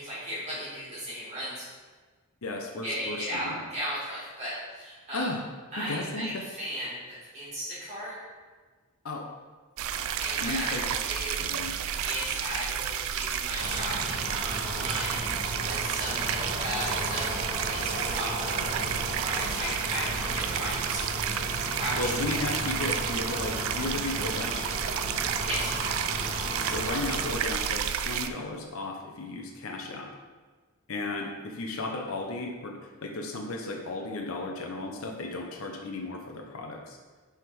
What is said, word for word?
He's like, "Here, let me do the singing runs." Yes, we're s Getting we're down singing. down with life, but, um, Oh, I'm a okay, big okay. fan of Instacart. Oh. And You that take is if I was leaving my job and something, uh, something needs to pop up, I I I can find Well, we have to get to your where do we go back? Yes. So right now we're gonna get twenty dollars off if you use Cash App. And if you shop at Aldi, or like there's some places like Aldi and Dollar General and stuff, they don't charge any more for their products.